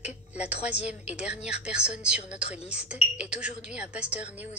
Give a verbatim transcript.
La troisième et dernière personne sur notre liste est aujourd'hui un pasteur néo